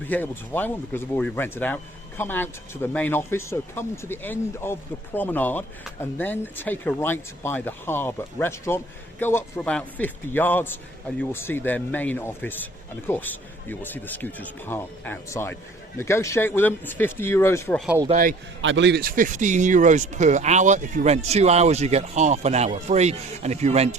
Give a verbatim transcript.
be able to find one because I've already rented out, come out to the main office. So come to the end of the promenade and then take a right by the Harbour restaurant, go up for about fifty yards and you will see their main office, and of course you will see the scooters parked outside. Negotiate with them. It's fifty euros for a whole day. I believe it's fifteen euros per hour. If you rent two hours you get half an hour free, and if you rent